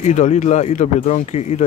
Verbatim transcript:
i do Lidla, i do Biedronki, i do